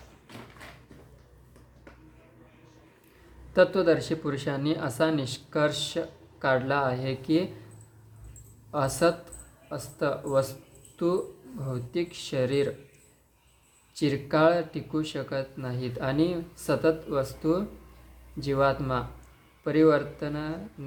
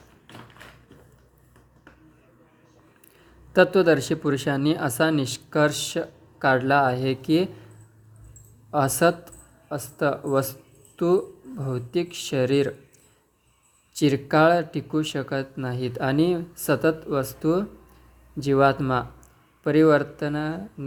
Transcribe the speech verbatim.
तत्वदर्शी पुरुषांनी असा निष्कर्ष काढला आहे की असत असत वस्तू भौतिक शरीर चिरकाळ टिकू शकत नाहीत आणि सतत वस्तू जीवात्मा परिवर्तन